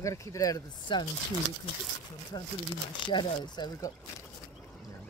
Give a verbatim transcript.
I've got to keep it out of the sun too, because I'm trying to put it in my shadow. So we've got